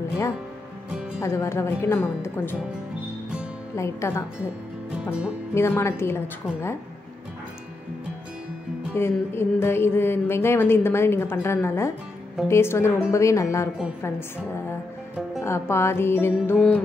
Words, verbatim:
இல்லையா, அது வர்ற வரைக்கும் நம்ம வந்து கொஞ்சம் லைட்டாக தான் இது பண்ணணும். மிதமான தீயில் வச்சுக்கோங்க. இது இந்த இது வெங்காயம் வந்து இந்த மாதிரி நீங்கள் பண்ணுறதுனால டேஸ்ட் வந்து ரொம்பவே நல்லாயிருக்கும் ஃப்ரெண்ட்ஸ். பாதி வெந்தும்